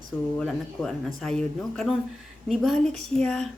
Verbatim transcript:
So wala na ko ang nasayod no. Karon nibalik siya